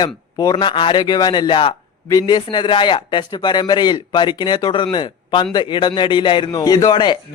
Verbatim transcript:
പൂർണ്ണ ആരോഗ്യവാനല്ല. വിൻഡീസിനെതിരായ ടെസ്റ്റ് പരമ്പരയിൽ പരിക്കിനെ തുടർന്ന് പന്ത് ഇടം നേടിയില്ലായിരുന്നു. ഇതോടെ